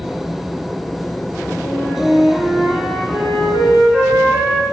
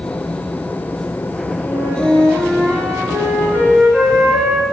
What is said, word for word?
(no speech)